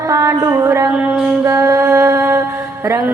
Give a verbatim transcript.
पांडुरंग रंग